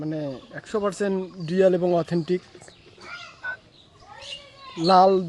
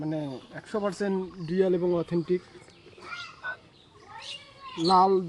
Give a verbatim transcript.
মানে একশো percent real এবং অথেন্টিক লাল